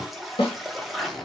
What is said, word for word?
(no speech)